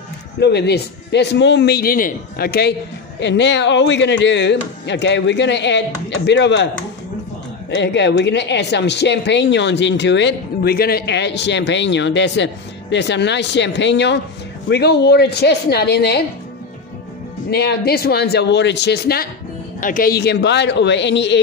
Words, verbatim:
Look at this. There's more meat in it, okay? And now all we're going to do, okay, we're going to add a bit of a, okay, we're going to add some champignons into it. We're going to add champignon. There's a, there's some nice champignon. We got water chestnut in there. Now this one's a water chestnut. Okay, you can buy it over any